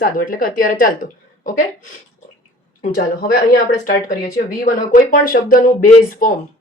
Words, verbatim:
સાદો એટલે કે અત્યારે ચાલતો. ઓકે, ચાલો હવે અહીંયા આપણે સ્ટાર્ટ કરીએ છીએ. વી વન. કોઈ પણ શબ્દનું બેઝ ફોર્મ